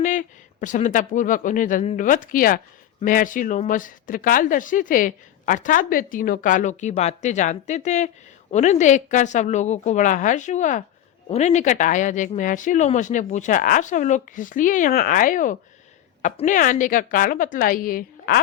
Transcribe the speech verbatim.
ने प्रसन्नतापूर्वक उन्हें दंडवत किया। महर्षि लोमश त्रिकालदर्शी थे, अर्थात वे तीनों कालों की बातें जानते थे। उन्हें देखकर सब लोगों को बड़ा हर्ष हुआ। उन्हें निकट आया देख महर्षि लोमश ने पूछा, आप सब लोग किस लिए यहाँ आए हो? अपने आने का कारण बतलाइए। आप